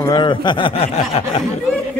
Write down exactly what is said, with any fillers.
Over.